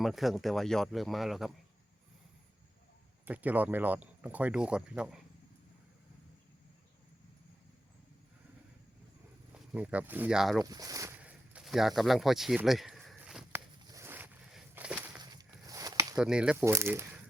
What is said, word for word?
มันเครื่องแต่ว่ายอดเริ่มมาแล้วครับจะจะหลอดไม่หลอดต้องค่อยดูก่อนพี่น้องนี่ครับยาลกยากำลังพอฉีดเลยตัวนี้และป่วย